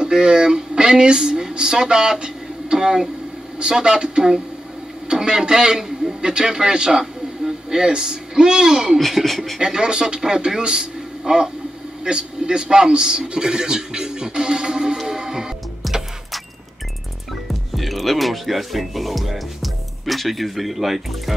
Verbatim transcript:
the penis so that to so that to to maintain the temperature. Yes. Good. And also to produce uh, the, the sperms. Yeah, let me know what you guys think below, man. Make sure you give this video a like.